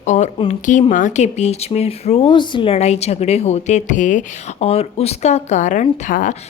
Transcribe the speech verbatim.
और उनकी माँ के बीच में रोज़ लड़ाई झगड़े होते थे और उसका कारण था